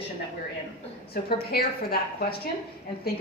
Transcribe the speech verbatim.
that we're in. So prepare for that question and think